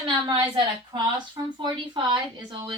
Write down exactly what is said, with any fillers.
Memorize that across from forty-five is always